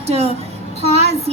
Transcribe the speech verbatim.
to pause